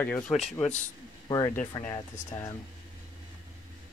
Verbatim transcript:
Okay, let's switch. Let's wear a different hat this time.